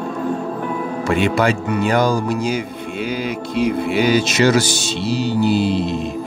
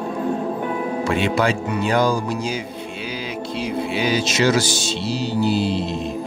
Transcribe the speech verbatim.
Приподнял мне веки вечер синий,